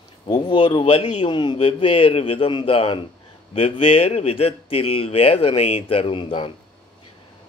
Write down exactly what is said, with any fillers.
ஒவ்வொரு வலியும் வெவ்வேறு விதம்தான், வெவ்வேறு விதத்தில் வேதனை தரும்தான்.